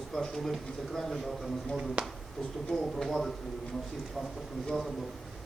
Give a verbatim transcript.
З першого липня з екранів завтра ми зможемо поступово проводити на всіх транспортних засобах